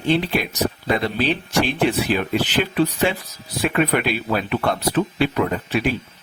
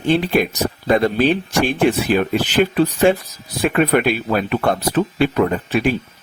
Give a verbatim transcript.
indicates that the main changes here is shift to self-secretory when it comes to the product reading.